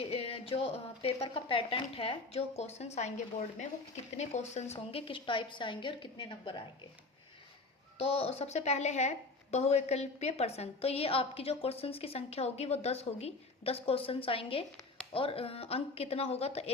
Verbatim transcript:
जो पेपर का पैटर्न है, जो क्वेश्चंस आएंगे बोर्ड में, वो कितने क्वेश्चंस होंगे, किस टाइप से आएंगे और कितने नंबर आएंगे। तो सबसे पहले है बहुविकल्पीय प्रश्न। तो ये आपकी जो क्वेश्चंस की संख्या होगी वो दस होगी, दस क्वेश्चंस आएंगे और अंक कितना होगा, तो